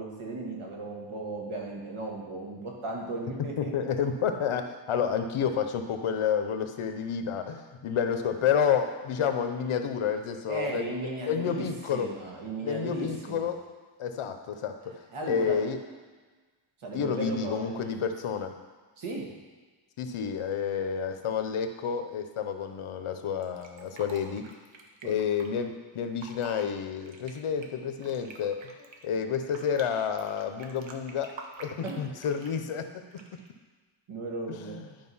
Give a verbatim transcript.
stile di vita, però un po' ovviamente no, un po', un po' tanto. Allora, anch'io faccio un po' quel, quello stile di vita di Berlusconi, però diciamo in miniatura, nel senso eh, nel, in nel mio piccolo, nel mio piccolo, esatto, esatto. Allora, eh, io lo vidi comunque di persona. Sì. Sì, sì, eh, stavo a Lecco e stava con la sua, la sua lady e mi, mi avvicinai, presidente, presidente, e questa sera bunga bunga, mi sorrise.